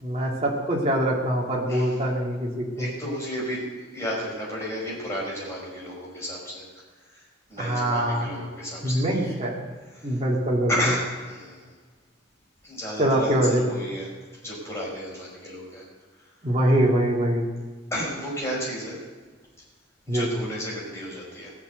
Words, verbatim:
मैं सब कुछ याद रखता हूँ पर बोलता नहीं किसी को। एक तो मुझे ये भी याद रखना पड़ेगा कि पुराने जमानों के लोगों के हिसाब से नए जमाने के हाँ, लोगों के हिसाब से भी। मिक्स है। बिल्कुल बिल्कुल। चलो ज्यादातर आपके आंसर बारे। वही है, जो पुराने जमाने के लोग हैं। वही वही वही। वो क्या चीज है जो जी। धोने से गंदी हो जाती है?